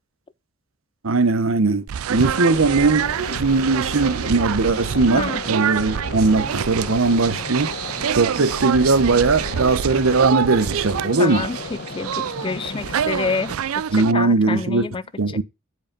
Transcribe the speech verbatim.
Aynen aynen. O Dursun zaman hocam benim ya. şimdi bir işim var, dersim var. Ee, on dakika sonra falan başlıyor. Sohbet de güzel bayağı. Daha sonra devam ederiz inşallah. Olur mu? Tamam, peki, peki. Görüşmek üzere. Tamam, Hoşça kal. Kendine görüşürüz. iyi bak. Hoşça